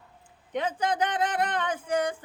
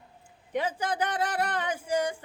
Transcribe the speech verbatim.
त्याचा दरारा